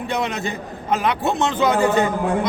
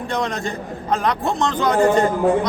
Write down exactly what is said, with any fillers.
સમજાવવાના છે. આ લાખો માણસો આજે છે